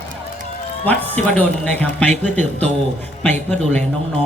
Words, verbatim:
วัดศิวดลนะครับไปเพื่อเติบโตไปเพื่อดูแลน้องๆ